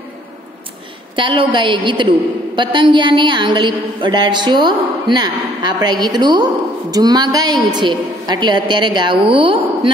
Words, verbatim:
ચાલો ગાઈએ ગીતડું. પતંગિયાને આંગળી અડાડશો ના. આપણે ગીતડું ઝુમ્મા ગાયું છે એટલે અત્યારે ગાવું